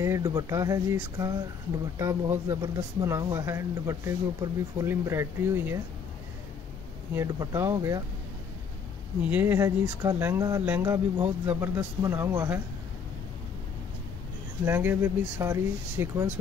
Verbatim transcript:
ये दुपट्टा है जी, इसका दुपट्टा बहुत ज़बरदस्त बना हुआ है। दुपट्टे के ऊपर भी फुल एम्ब्रॉयडरी हुई है। ये दुपट्टा हो गया। ये है जी इसका लहंगा। लहंगा भी बहुत ज़बरदस्त बना हुआ है। लहंगे पे भी सारी सीक्वेंस